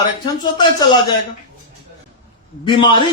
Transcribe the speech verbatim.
आरक्षण स्वतः चला जाएगा। बीमारी